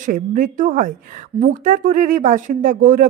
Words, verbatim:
মৃত্যু হয়। মুক্তারপুরেরই বাসিন্দা গৌরব